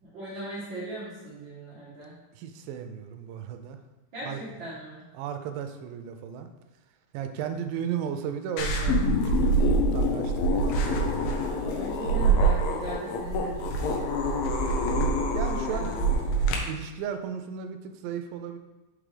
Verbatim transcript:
Oynamayı seviyor musun düğünlerde? Hiç sevmiyorum bu arada. Gerçekten mi? Arkadaş soruyla falan. Yani kendi düğünüm olsa bile oynayamam. Yani şu an ilişkiler konusunda bir tık zayıf olabilir.